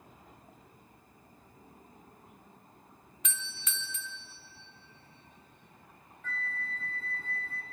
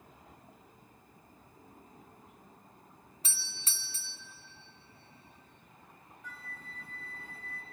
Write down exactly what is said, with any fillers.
(no speech)